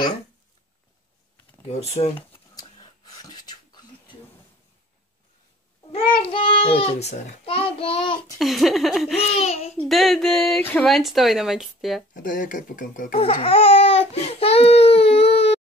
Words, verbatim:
Görsün. Evet Elisa. Dede. Dede. Kıvanç da oynamak istiyor. Hadi ayağa kalk bakalım, kalk.